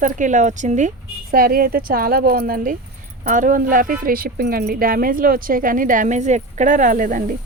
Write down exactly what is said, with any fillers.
సరికి ఇలా వచ్చింది. శారీ అయితే చాలా బాగుందండి. ఆరు వందల యాభై ఫ్రీ షిప్పింగ్ అండి. డ్యామేజ్లో వచ్చాయి కానీ డ్యామేజ్ ఎక్కడా రాలేదండి.